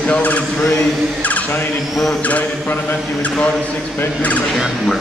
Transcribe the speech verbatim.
Nolan in three, Shane in four, Jade in front of Matthew in five and six, Benjamin.